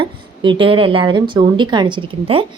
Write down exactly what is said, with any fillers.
വീട്ടുകാരെല്ലാവരും ചൂണ്ടിക്കാണിച്ചിരിക്കുന്നത്.